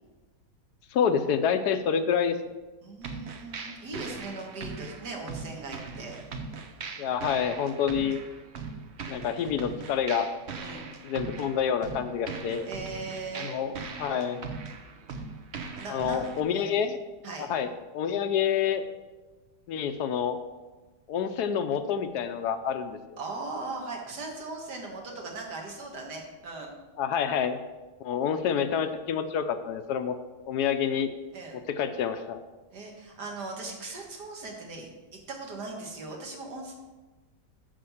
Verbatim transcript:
そうですね、大体それくらいです。いいですね、のんびりとね、温泉街って。いや、はい、本当に、なんか日々の疲れが全部飛んだような感じがして、えあの、はい、ー、な、あの、お土産、なん、はい。はい、お土産に、その、温泉の素みたいなのがあるんですよ。ああ、はい。草津温泉の素とかなんかありそうだね。あ、はいはい。もう温泉めちゃめちゃ気持ちよかったので、それもお土産にうん。持って帰っちゃいました。え、あの、私、草津温泉ってね、行ったことないんですよ。私も温泉